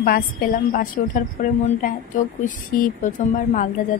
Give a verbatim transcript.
বাস পেলাম। বাসে ওঠার পরে মনটা এত খুশি, প্রথমবার মালদা যাচ্ছি।